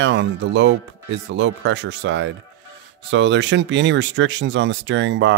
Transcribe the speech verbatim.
down, the low is the low pressure side. So there shouldn't be any restrictions on the steering box.